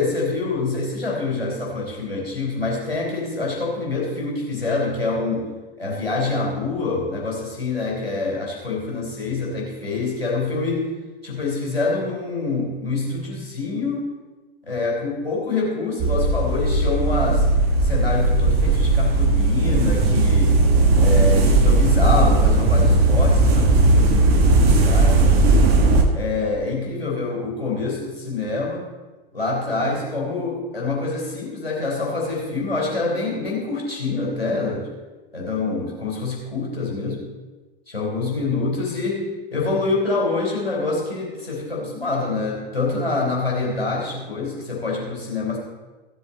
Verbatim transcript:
Você viu, não sei se você já viu, já que você tá falando de filme antigo, mas tem aqueles, eu acho que é o primeiro filme que fizeram, que é um é a Viagem à Lua, um negócio assim, né, que é, acho que foi em francês até que fez, que era um filme, tipo, eles fizeram num, num estúdiozinho, é, com pouco recurso, igual você falou, eles tinham umas cenários todo feito de cartolina, que é, improvisavam, faziam vários cortes, é, é incrível ver o começo do cinema lá atrás, como era uma coisa simples, né, que era só fazer filme, eu acho que era bem, bem curtinho até, era um, como se fosse curtas mesmo, tinha alguns minutos e evoluiu para hoje um negócio que você fica acostumado, né, tanto na, na variedade de coisas que você pode ir para o cinema